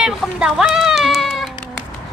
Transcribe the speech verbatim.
해볼 겁니다. 와!